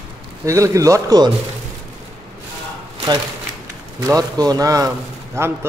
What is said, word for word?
এগুলো কি লটকন? লটকন আম, আম তো